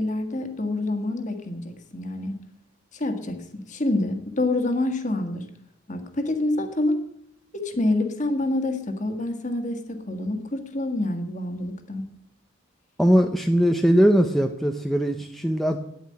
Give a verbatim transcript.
İleride doğru zamanı beklemeyeceksin yani. Şey yapacaksın. Şimdi doğru zaman şu andır. Bak paketimizi atalım. İçmeyelim. Sen bana destek ol. Ben sana destek olalım. Kurtulalım yani bu bağımlılıktan. Ama şimdi şeyleri nasıl yapacağız? Sigara iç. Şimdi at,